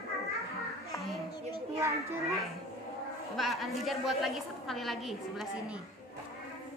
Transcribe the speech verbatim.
Nih. Coba Alijar buat lagi satu kali lagi sebelah sini.